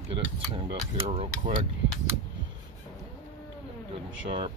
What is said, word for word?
Get it turned up here real quick. Good and sharp.